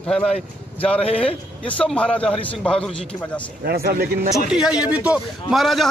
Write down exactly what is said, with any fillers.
फैलाए जा रहे हैं, ये सब महाराजा हरि सिंह बहादुर जी की वजह से। लेकिन छुट्टी है, ये भी तो महाराजा